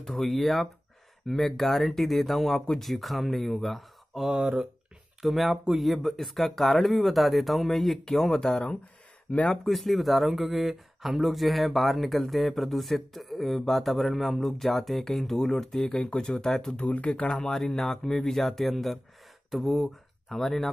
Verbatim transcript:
धोइए आप, मैं गारंटी देता हूँ आपको जुकाम नहीं होगा। और तो मैं आपको ये इसका कारण भी बता देता हूँ। मैं ये क्यों बता रहा हूँ, मैं आपको इसलिए बता रहा हूँ क्योंकि हम लोग जो है बाहर निकलते हैं, प्रदूषित वातावरण में हम लोग जाते हैं, कहीं धूल उड़ती है, कहीं कुछ होता है, तो धूल के कण हमारी नाक में भी जाते हैं अंदर, तो वो हमारे नाक